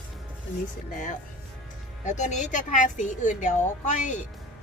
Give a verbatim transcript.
ตัวนี้เสร็จแล้วแล้วตัวนี้จะทาสีอื่นเดี๋ยวค่อย